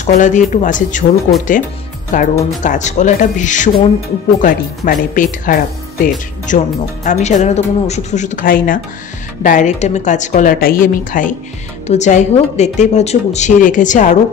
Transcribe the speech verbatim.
কাঁচকলা দিয়ে একটু মাছের ঝোল করতে, কারণ কাঁচকলাটা ভীষণ উপকারী মানে পেট খারাপের জন্য। আমি সাধারণত কোনো ওষুধ ফষুধ খাই না, ডাইরেক্ট আমি কাঁচকলাটাই আমি খাই। তো যাই হোক, দেখতেই পাচ্ছ গুছিয়ে রেখেছে। আরও